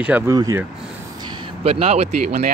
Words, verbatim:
deja vu here. But not with the, when they